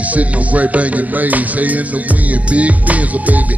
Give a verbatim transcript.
Sitting on Great Bangin' Maze, hey in the wind, big Benz, a baby